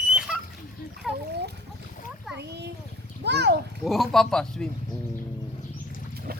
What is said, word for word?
two, three, go! Oh, Papa, swim. Oh.